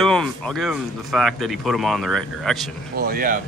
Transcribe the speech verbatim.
I'll give him, I'll give him the fact that he put him on the right direction. Well, yeah.